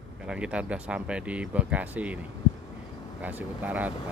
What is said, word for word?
Sekarang kita udah sampai di Bekasi ini, Bekasi Utara.